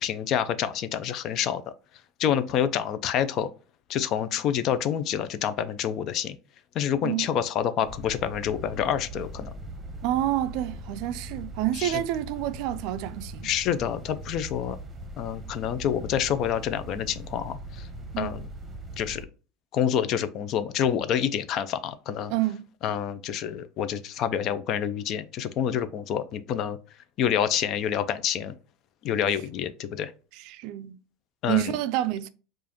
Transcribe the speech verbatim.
评价和涨薪涨的是很少的。就我那朋友涨了个 title， 就从初级到中级了，就涨百分之五的薪。但是如果你跳个槽的话，可不是百分之五，百分之二十都有可能。哦，对，好像是，好像这边就是通过跳槽涨薪。是的，他不是说，嗯、呃，可能就我们再说回到这两个人的情况啊，嗯、呃，就是工作就是工作嘛，这是我的一点看法啊，可能，嗯，呃、就是我就发表一下我个人的意见，就是工作就是工作，你不能又聊钱又聊感情又聊友谊，对不对？是，你说的倒没错。